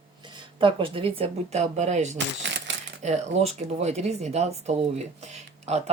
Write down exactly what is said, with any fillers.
Також, дивіться, будьте обережніші. Ложки бувають різні, да, столові. А